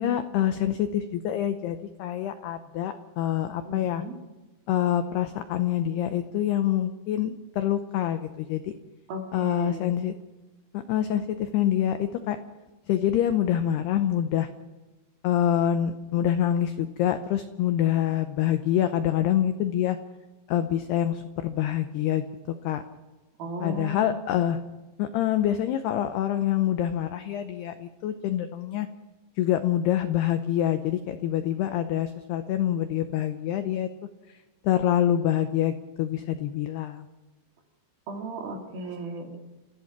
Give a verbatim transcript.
eee, sensitif juga ya, jadi kayak ada, eee, apa ya, eee, perasaannya dia itu yang mungkin terluka gitu. Jadi, Oke. eee, sensi heeh, sensitifnya dia itu kayak bisa jadi dia mudah marah, mudah, eee, mudah nangis juga, terus mudah bahagia, kadang-kadang itu dia, eee, bisa yang super bahagia gitu, Kak. Padahal, Oh, eee heeh, biasanya kalau orang yang mudah marah ya, dia itu cenderungnya juga mudah bahagia. Jadi kayak tiba-tiba ada sesuatu yang membuat dia bahagia, dia itu terlalu bahagia gitu bisa dibilang. oh, oke.